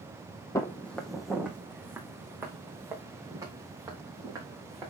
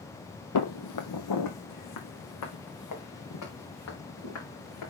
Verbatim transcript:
(no speech)